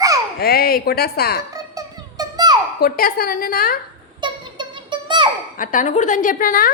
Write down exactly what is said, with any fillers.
ఏయ్ కొట్టేస్తా కొట్టేస్తానన్నా అట్ట అనకూడదని చెప్పినానా?